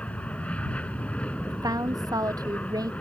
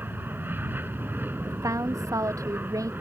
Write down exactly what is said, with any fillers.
Found solitude,